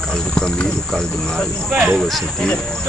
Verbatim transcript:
Casa do Camilo, Casa do Mário, Douglas Sentido.